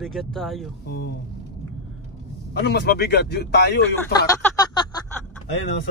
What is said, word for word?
Bigat tayo. Oo. Ano mas mabigat? Tayo o yung truck? Ayun o.